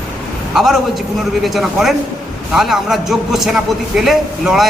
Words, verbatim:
আবারও বলছি পুনর্বিবেচনা করেন, তাহলে আমরা যোগ্য সেনাপতি পেলে লড়াই